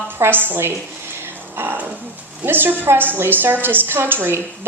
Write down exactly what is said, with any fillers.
Presley. Uh, Mister Presley served his country